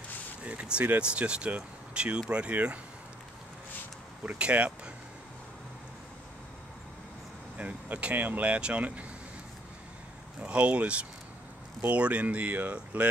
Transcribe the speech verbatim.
You can see that's just a tube right here with a cap and a cam latch on it. A hole is bored in the uh, lead